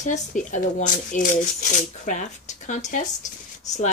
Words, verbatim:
The other one is a craft contest slash